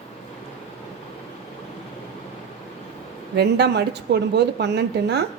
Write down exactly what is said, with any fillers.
ரெண்டாக மடித்து போடும்போது பன்னெண்டுனா